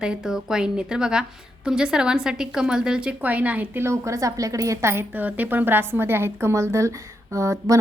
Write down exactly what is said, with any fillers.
बघता येतं कॉईनने. तर बघा तुमच्या सर्वांसाठी कमलदलचे कॉईन आहेत ते लवकरच आपल्याकडे येत आहेत. ते पण ब्रासमध्ये आहेत. कमलदल बन